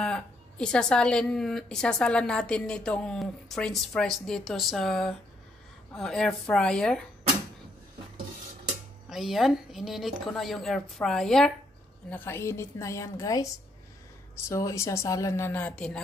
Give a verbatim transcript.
Uh, isasalin isasalan natin nitong french fries dito sa uh, air fryer. Ayan, ininit ko na yung air fryer. Nakainit na yan, guys. So isasalan na natin.